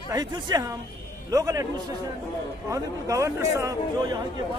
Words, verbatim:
तहसील से हम local administration, honourable governor साहब जो यहाँ के